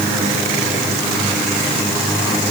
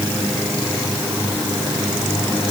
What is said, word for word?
(no speech)